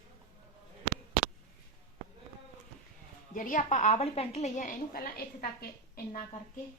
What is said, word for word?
ਜਿਹੜੀ ਆਪਾਂ ਆਹ ਵਾਲੀ ਪੈਂਟ ਲਈ ਹੈ ਇਹਨੂੰ ਪਹਿਲਾਂ ਇੱਥੇ ਤੱਕ ਇੰਨਾ ਕਰਕੇ